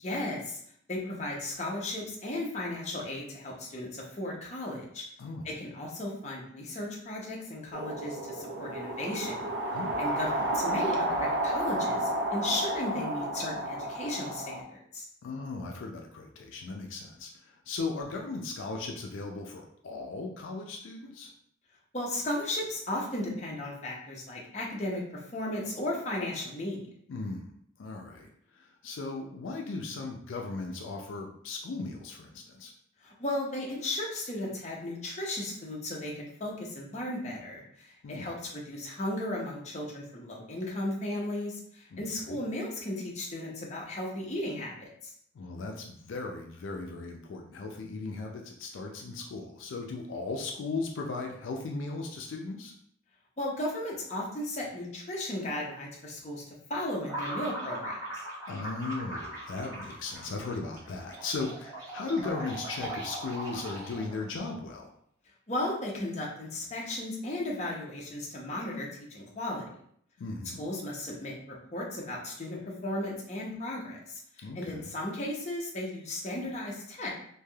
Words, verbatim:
Yes, they provide scholarships and financial aid to help students afford college. They Oh, can also fund research projects in colleges to support innovation, oh, and governments may accredit colleges, ensuring they meet certain educational standards. oh, I've heard about accreditation. That makes sense. So, are government scholarships available for all college students? While scholarships often depend on factors like academic performance or financial need. Hmm, all right. So, why do some governments offer school meals, for instance? Well, they ensure students have nutritious food so they can focus and learn better. It Hmm, helps reduce hunger among children from low income families, and okay. school meals can teach students about healthy eating habits. Well, that's very, very, very important. Healthy eating habits, it starts in school. So, do all schools provide healthy meals to students? While governments often set nutrition guidelines for schools to follow in their meal programs. Oh, that makes sense. I've heard about that. So, how do governments check if schools are doing their job well? Well, they conduct inspections and evaluations to monitor teaching quality. Hmm, Schools must submit reports about student performance and progress. And in okay. some cases, they use standardized tests